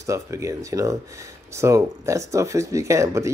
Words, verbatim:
stuff begins, you know. So that stuff is began, but the